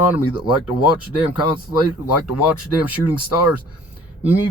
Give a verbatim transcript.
astronomy that like to watch damn constellations, like to watch damn shooting stars. You need